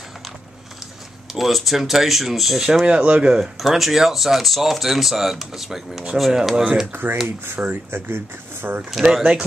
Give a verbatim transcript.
Was Temptations. Yeah, show me that logo. Crunchy outside, soft inside. That's making me want to show me that logo. Great for a good fur coat. They, they